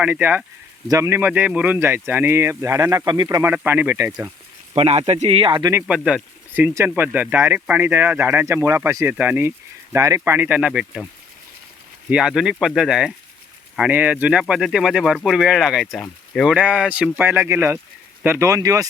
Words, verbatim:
आणि त्या जमिनीमध्ये मुरून जायचं आणि झाडांना कमी प्रमाणात पाणी भेटायचं. पण आताची ही आधुनिक पद्धत, सिंचन पद्धत, डायरेक्ट पाणी त्या झाडांच्या मुळापाशी येतं आणि डायरेक्ट पाणी त्यांना भेटतं. ही आधुनिक पद्धत आहे. आणि जुन्या पद्धतीमध्ये भरपूर वेळ लागायचा. एवढ्या शिंपायला गेलं तर दोन दिवस